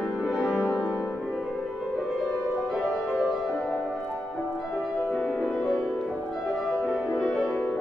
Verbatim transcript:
(no speech)